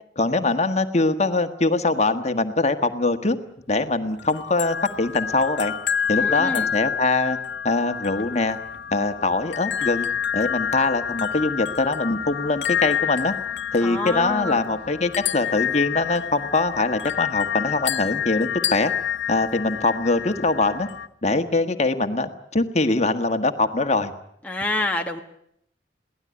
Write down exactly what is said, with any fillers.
Còn nếu mà nó nó chưa có chưa có sâu bệnh thì mình có thể phòng ngừa trước để mình không có phát triển thành sâu á bạn. Thì lúc đó mình À. sẽ pha, a, rượu nè, à, tỏi, ớt, gừng để mình pha lại thành một cái dung dịch, sau đó mình phun lên cái cây của mình á. Thì cái đó là À. một cái cái chất là tự nhiên đó, nó không có phải là chất hóa học và nó không ảnh hưởng nhiều đến sức khỏe. À, thì mình phòng ngừa trước sâu bệnh á, để cái cái cây mình á, trước khi bị bệnh là mình đã phòng nó rồi. À, đồng